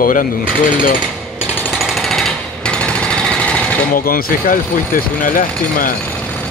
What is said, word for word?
cobrando un sueldo. Como concejal fuiste una lástima